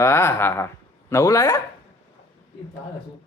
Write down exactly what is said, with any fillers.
હા હા હા નવું લાયા